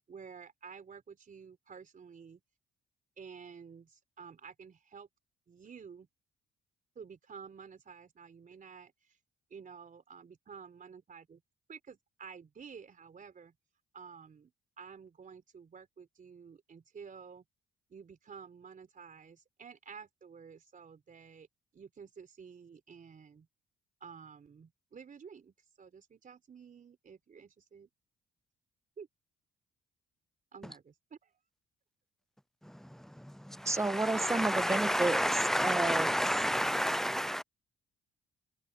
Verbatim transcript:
where I work with you personally and um, I can help you to become monetized. Now, you may not, you know, um, become monetized as quick as I did. However, um, I'm going to work with you until you become monetized and afterwards, so that you can succeed and um, live your dreams. So just reach out to me if you're interested. I'm nervous. So what are some of the benefits of